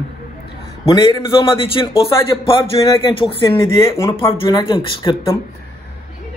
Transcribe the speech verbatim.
Buna yerimiz olmadığı için o sadece P U B G oynarken çok sinirli diye onu P U B G oynarken kışkırttım.